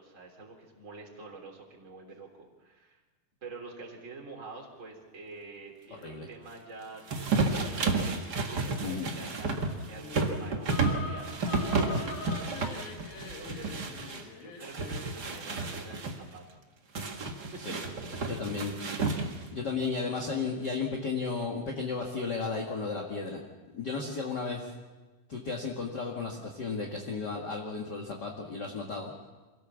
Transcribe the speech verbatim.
O sea, es algo que es molesto, doloroso, que me vuelve loco. Pero los calcetines mojados, pues, eh, tiene un Horrible. tema ya Sí, yo también. Yo también, y además hay un, y hay un pequeño, un pequeño vacío legal ahí con lo de la piedra. Yo no sé si alguna vez tú te has encontrado con la situación de que has tenido algo dentro del zapato y lo has notado.